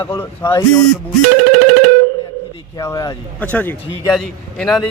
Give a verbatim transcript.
ਕੋਲ ਸਾਹੀ ਹੁਣ ਸਬੂਤ ਆਪਣੀ ਅੱਖੀ ਦੇਖਿਆ ਹੋਇਆ ਜੀ। ਅੱਛਾ ਜੀ, ਠੀਕ ਹੈ ਜੀ। ਇਹਨਾਂ ਦੇ